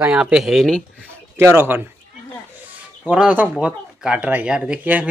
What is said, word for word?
यहाँ पे है ही नहीं। क्या रोहन और तो बहुत काट रहा है यार, देखिए